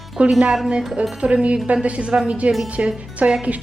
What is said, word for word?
kulinarnych, którymi będę się z Wami dzielić co jakiś czas.